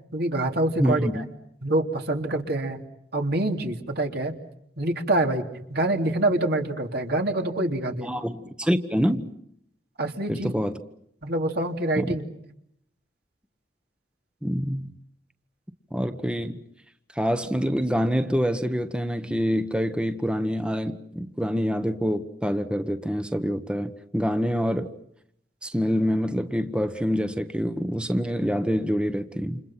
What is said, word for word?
क्योंकि गाथा उस अकॉर्डिंग है, हम्म। लोग पसंद करते हैं। और मेन चीज पता है क्या है, लिखता है भाई। गाने लिखना भी तो मैटर करता है, गाने को तो कोई भी गा दे। हाँ सिल्क है ना, असली फिर तो चीज बहुत। मतलब वो सॉन्ग की राइटिंग। हम्म। और कोई खास मतलब कि गाने तो ऐसे भी होते हैं ना कि कई कई पुरानी आ, पुरानी यादें को ताज़ा कर देते हैं, ऐसा भी होता है गाने। और स्मेल में मतलब कि परफ्यूम जैसे कि वो सब में यादें जुड़ी रहती हैं।